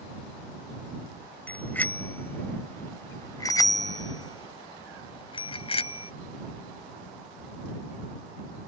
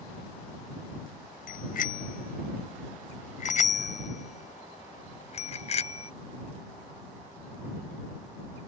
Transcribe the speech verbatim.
(no speech)